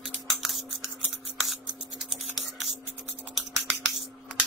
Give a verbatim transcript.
(no speech)